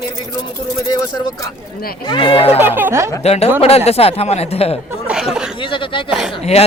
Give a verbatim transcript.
निर्विघ्न कुरुमेदेव सर्व का दंड पडेल तसा थांबा नाही तर हे जग काय करायचं